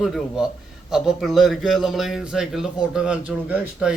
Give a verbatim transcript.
രൂപ. അപ്പോൾ പിള്ളേർക്ക് നമ്മൾ ഈ സൈക്കിളിൻ്റെ ഫോട്ടോ കാണിച്ചു കൊടുക്കുക, ഇഷ്ടമായി